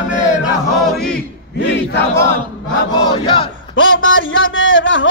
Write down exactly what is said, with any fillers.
رهایی میتوان و باید با مریم رهایی